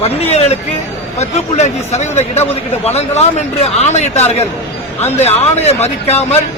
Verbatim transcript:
வன்னியர்களுக்கு பத்து புள்ளி அஞ்சு சதவீத இடஒதுக்கீடு வழங்கலாம் என்று ஆணையிட்டார்கள். அந்த ஆணையை மதிக்காமல்